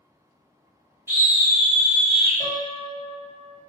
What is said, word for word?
(no speech)